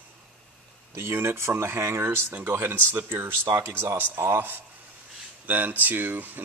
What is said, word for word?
the unit from the hangers, then go ahead and slip your stock exhaust off. Then to